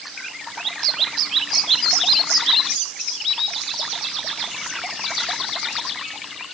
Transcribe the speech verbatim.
(no speech)